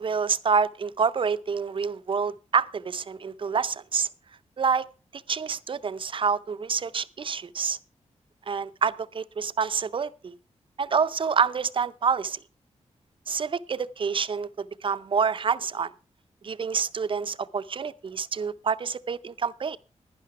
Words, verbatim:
will start incorporating real world activism into lessons, like teaching students how to research issues and advocate responsibility and also understand policy. Civic education could become more hands on, giving students opportunities to participate in campaigns